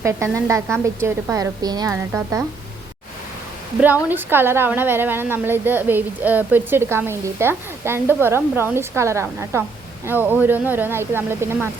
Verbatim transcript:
പെട്ടെന്ന് ഉണ്ടാക്കാൻ പറ്റിയ ഒരു പയറുപ്പേരിയാണ് കേട്ടോ അത്. ബ്രൗണിഷ് കളർ ആവണ വരെ വേണം നമ്മളിത് വേവി പൊരിച്ചെടുക്കാൻ വേണ്ടിയിട്ട്. രണ്ട് പുറം ബ്രൗണിഷ് കളർ ആവണം കേട്ടോ. ഓരോന്ന് ഓരോന്നായിട്ട് നമ്മൾ പിന്നെ മറിച്ച്